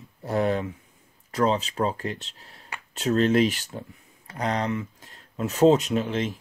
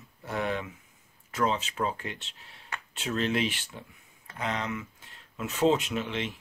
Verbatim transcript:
um, drive sprockets to release them. Um, unfortunately,